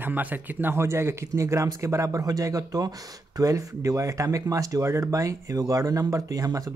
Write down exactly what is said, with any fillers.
हमारे साथ कितना हो जाएगा, कितने ग्राम्स के बराबर हो जाएगा, तो twelve divide atomic mass divided by Avogadro number, तो ये हमारे साथ